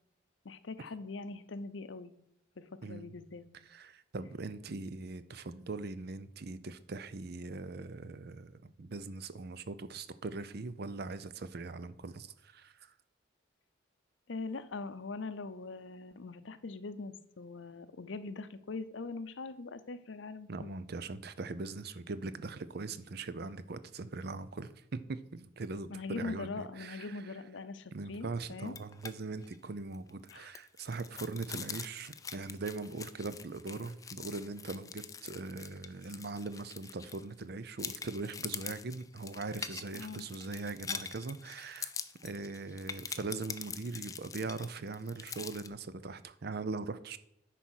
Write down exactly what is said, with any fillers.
محتاج حد يعني يهتم بيه قوي في الفترة دي مم. بالذات. طب انتي تفضلي ان انتي تفتحي بزنس او نشاط وتستقر فيه، ولا عايزة تسافري العالم كله؟ أه لا، هو انا لو آه، ما فتحتش بيزنس و- وجاب لي دخل كويس قوي، انا مش عارفه بقى اسافر العالم لا، كله. ما انتي عشان تفتحي بزنس ويجيب لك دخل كويس انت مش هيبقى عندك وقت تسافري العالم كله. انتي لازم ما انا هجيب تختاري حاجة من اتنين. مدراء ما انا هجيب مدراء بقى ناس ما شاطرين، ينفعش فاهم. طبعا، لازم انتي تكوني موجودة. صاحب فرنة العيش، يعني دايما بقول كده في الإدارة، بقول إن أنت لو جبت آه، المعلم مثلا بتاع فرنة العيش وقلت له يخبز ويعجن، هو عارف ازاي يخبز اه. وازاي يعجن وهكذا. آه، فلازم المدير يبقى بيعرف يعمل شغل الناس اللي تحته. يعني أنا لو رحت